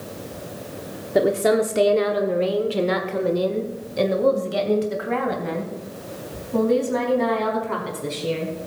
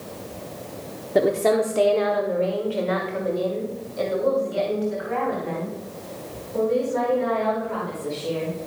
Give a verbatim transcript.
But with some staying out on the range and not coming in, and the wolves getting into the corral at night, we'll lose mighty nigh all the profits this year.